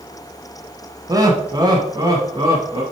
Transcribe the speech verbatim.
(no speech)